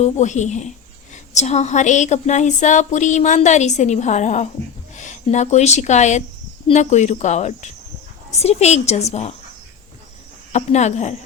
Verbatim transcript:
वही हैं जहां हर एक अपना हिस्सा पूरी ईमानदारी से निभा रहा हो। ना कोई शिकायत, ना कोई रुकावट, सिर्फ एक जज्बा, अपना घर।